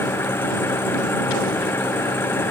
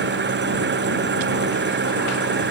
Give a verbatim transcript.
(no speech)